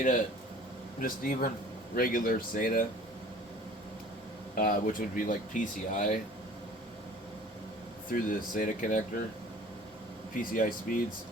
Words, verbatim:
Just even regular SATA, uh, which would be like P C I through the SATA connector, P C I speeds.